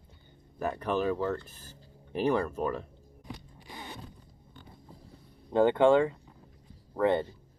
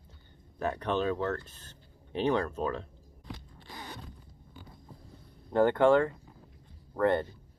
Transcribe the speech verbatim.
that color works anywhere in Florida. Another color, red.